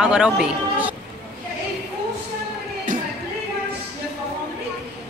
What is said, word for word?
Agora é o B.